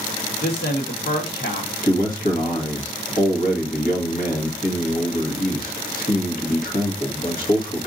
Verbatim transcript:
This end is the first half. To Western eyes, already the young men in the older East seem to be trampled by social